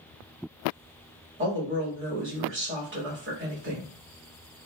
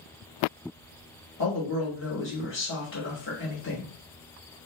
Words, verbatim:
All the world knows you are soft enough for anything.